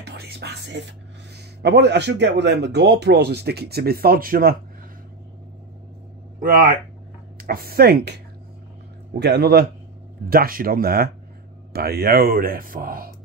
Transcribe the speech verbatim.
My body's massive. I want it, I should get one of them GoPros and stick it to my thod, shouldn't I? Right. I think we'll get another dashing on there. Beautiful.